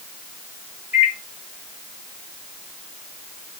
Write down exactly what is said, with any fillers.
(no speech)